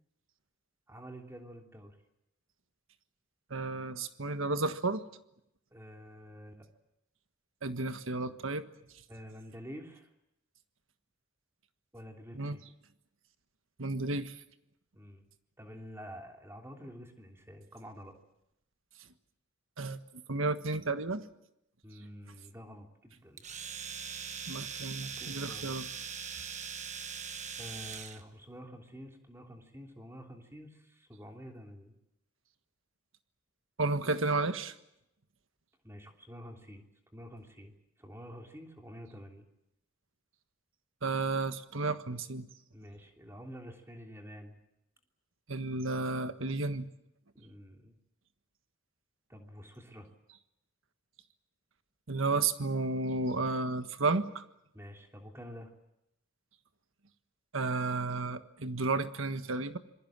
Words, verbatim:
عمل الجدول الدوري. آه اسمه ايه ده، رذرفورد؟ آه لا. اديني اختيارات طيب. آه مندليف ولا ديبيبسي؟ مندليف. مم. طب العضلات اللي في جسم الإنسان كم عضلة؟ ثلاثمية واثنين تقريبا. مم. ده غلط جدا. مثلا اديني اختيارات. آه خمسمية وخمسين، ستمية وخمسين، سبعمية وخمسين، سبعمية وثمانين. قولهم كده تاني معلش. ماشي، خمسمية وخمسين، ستمية وخمسين، سبعمية وخمسين، سبعمية وثمانين. آه ستمية وخمسين. ماشي. العملة الرسمية لليابان؟ ال الين. مم. طب وسويسرا؟ اللي هو اسمه آه فرانك. ماشي. طب وكندا؟ آه الدولار الكندي تقريبا.